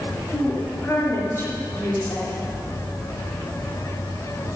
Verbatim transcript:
To permanent reset.